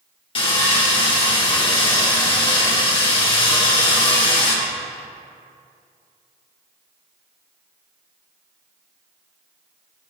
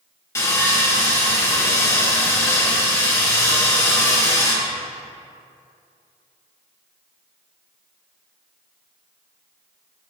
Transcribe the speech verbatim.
(no speech)